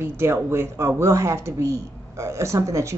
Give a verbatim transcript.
be dealt with, or will have to be, or something that you